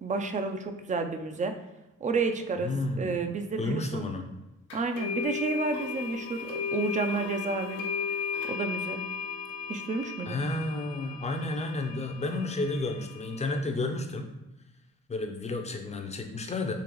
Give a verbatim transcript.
Başarılı, çok güzel bir müze. Oraya çıkarız. Hmm. Ee, bizde duymuştum onu. Aynen. Bir de şey var bizde meşhur, Ulucanlar Cezaevi. O da müze. Hiç duymuş muydun? Ha, aynen aynen. Ben onu şeyde görmüştüm. İnternette görmüştüm. Böyle bir vlog şeklinde çekmişler de.